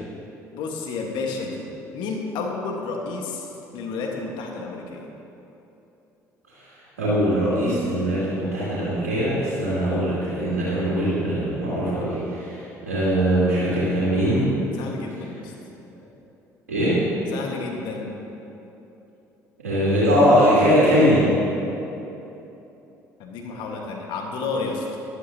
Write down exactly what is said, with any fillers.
بص يا باشا، مين أول رئيس للولايات المتحدة الأمريكية؟ أول رئيس للولايات المتحدة الأمريكية، استنى هقولك لأن ده كان راجل آه، معروف أوي. أه مش فاكر كان مين. سهل جدا يا اسطى، إيه؟ سهل جدا. اه آه، ك- كينيدي. هديك محاولة تانية، على الدولار يا اسطى.